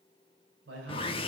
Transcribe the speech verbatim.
By having